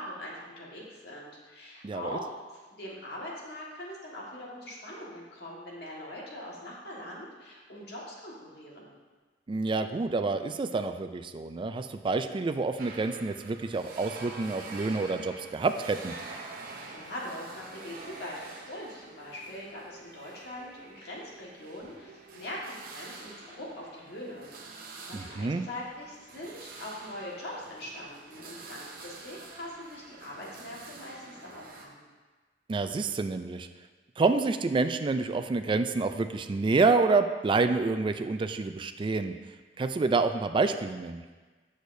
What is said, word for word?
einfach unterwegs sind. Ja, was? Auf dem Arbeitsmarkt kann es dann auch wiederum zu Spannungen kommen, wenn mehr Leute aus Nachbarland um Jobs konkurrieren. Ja gut, aber ist es dann auch wirklich so, ne? Hast du Beispiele, wo offene Grenzen jetzt wirklich auch Auswirkungen auf Löhne oder Jobs gehabt hätten? Ja, doch, nach der E U-Beitritt zum Beispiel gab es in Deutschland in Grenzregionen mehr Konkurrenz mit Druck auf die Löhne. Und Mhm. gleichzeitig sind auch neue Jobs entstanden und langfristig passen sich die Arbeitsmärkte meistens dann auch an. Ja, siehst du nämlich. Kommen sich die Menschen denn durch offene Grenzen auch wirklich näher oder bleiben irgendwelche Unterschiede bestehen? Kannst du mir da auch ein paar Beispiele nennen?